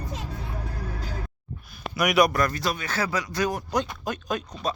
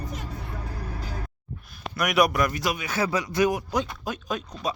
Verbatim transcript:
No i dobra, widzowie, Heber wyłącz... Oj, oj, oj, Kuba.